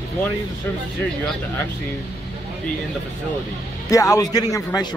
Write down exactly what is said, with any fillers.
If you want to use the services here, you have to actually be in the facility. Yeah, I was getting information